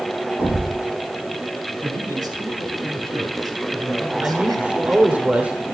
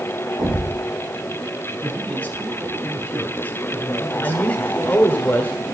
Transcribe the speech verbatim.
I used to always was.